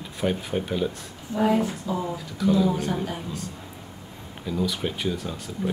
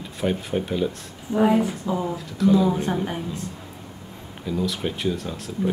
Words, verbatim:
Five five pellets. Five or more sometimes. Mm. And no scratches, uh, surprise.